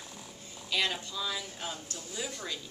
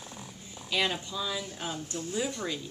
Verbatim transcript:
And upon um, delivery